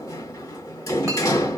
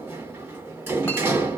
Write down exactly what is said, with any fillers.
(no speech)